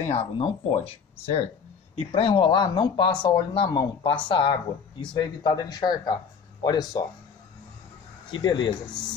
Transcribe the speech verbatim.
tem água. Não pode, certo? E para enrolar, não passa óleo na mão, passa água. Isso vai evitar dele encharcar. Olha só, que beleza.